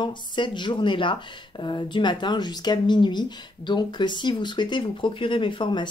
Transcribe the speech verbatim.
cette journée-là, euh, du matin jusqu'à minuit. Donc, euh, si vous souhaitez vous procurer mes formations,